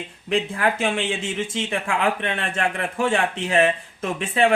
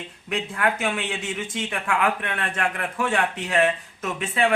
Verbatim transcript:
विद्यार्थियों में यदि रुचि तथा अप्रेरणा जागृत हो जाती है तो विषय